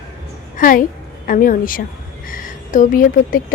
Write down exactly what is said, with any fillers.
High, আমি অনিশা। তো বিয়ের প্রত্যেকটা